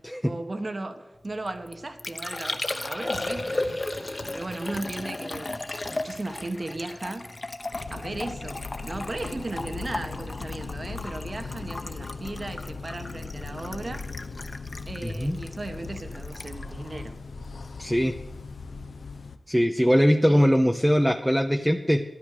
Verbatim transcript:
O vos no lo, no lo valorizaste, ahora lo, ahora lo ves. Pero bueno, uno entiende que muchísima gente viaja a ver eso, ¿no? Por ahí la gente no entiende nada de lo que está viendo, ¿eh? Pero viajan y hacen la fila y se paran frente a la obra. Eh, uh-huh. Y eso obviamente se traduce en dinero. Sí. Sí, sí, igual he visto como en los museos las colas de gente.